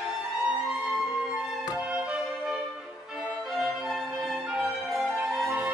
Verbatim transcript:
(no speech)